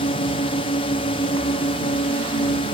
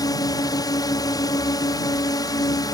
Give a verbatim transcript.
(no speech)